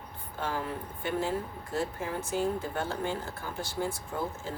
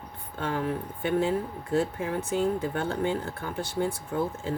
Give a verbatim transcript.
um, feminine, good parenting, development, accomplishments, growth, and